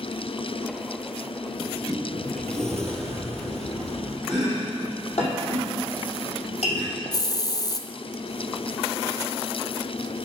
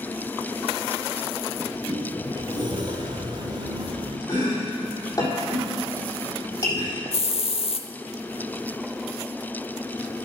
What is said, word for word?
(no speech)